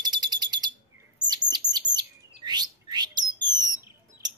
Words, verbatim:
(no speech)